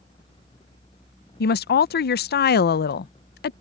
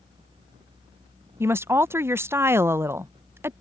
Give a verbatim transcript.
You must alter your style a little, a